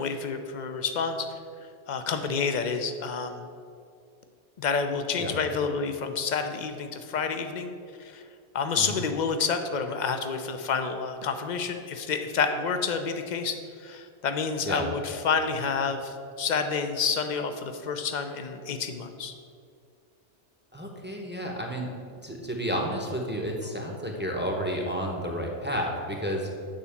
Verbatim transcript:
waiting for, for a response. Uh, company A, that is, um, that I will change Yeah. my availability from Saturday evening to Friday evening. I'm assuming they will accept, but I'm gonna have to wait for the final uh, confirmation. If they, if that were to be the case, that means Yeah. I would finally have Saturday and Sunday off for the first time in eighteen months. Okay, yeah. I mean, to, to be honest with you, it sounds like you're already on the right path because